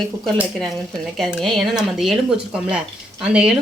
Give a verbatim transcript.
குக்கரில் வைக்கிறாங்கன்னு சொன்னேன் கேளுங்க. ஏன்னா நம்ம அந்த எலும்பு வச்சுருக்கோம்ல, அந்த எலும்பு